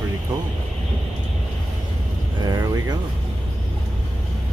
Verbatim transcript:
Pretty cool. There we go.